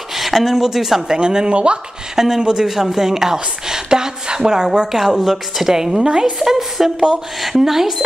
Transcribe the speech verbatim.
and then we'll do something, and then we'll walk, and then we'll do something else. That's what our workout looks today. Nice and simple, nice